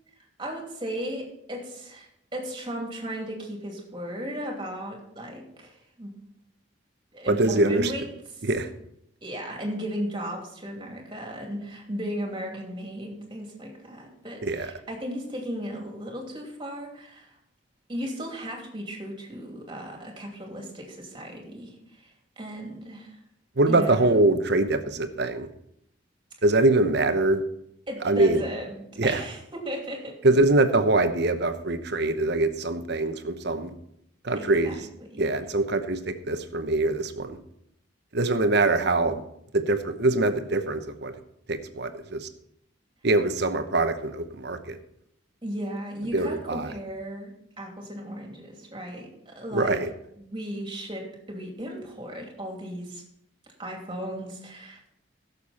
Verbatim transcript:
I would say it's it's Trump trying to keep his word about like What does he employment understand? Yeah. rates. Yeah, and giving jobs to America and being American made, things like that. But Yeah. I think he's taking it a little too far. You still have to be true to uh, a capitalistic society. And What about the yeah, whole trade deficit thing? Does that even matter? I it mean, doesn't. yeah, because isn't that the whole idea about free trade? Is I get some things from some countries, yeah, Exactly. and some countries take this from me or this one. It doesn't really matter how the different. It doesn't matter the difference of what takes what. It's just being able to sell my product in an open market Yeah, and you be able to can't buy. compare apples and oranges, right? Like Right. we ship, we import all these iPhones